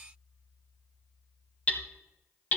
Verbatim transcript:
(no speech)